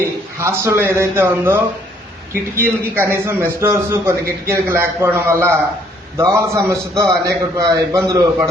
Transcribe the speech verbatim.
హాస్టల్లో ఏదైతే ఉందో కిటికీలకి కనీసం మెస్ డోర్స్ కొన్ని కిటికీలకి లేకపోవడం వల్ల దోమల సమస్యతో అనేక ఇబ్బందులు